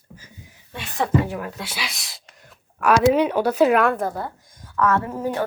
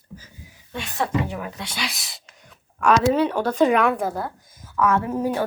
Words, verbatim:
Ve saklanacağım arkadaşlar. Abimin odası ranzalı. Abimin